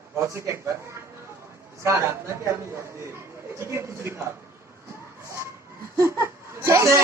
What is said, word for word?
বলছে কি একবার স্যার আপনাকে আমি চিকেন খিচুড়ি খাওয়াবো